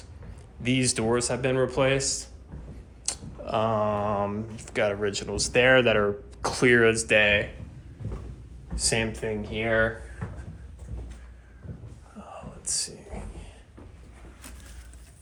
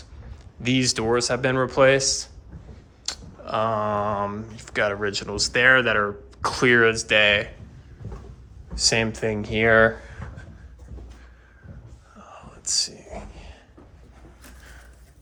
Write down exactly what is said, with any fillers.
These doors have been replaced. Um, you've got originals there that are clear as day. Same thing here. Oh, let's see.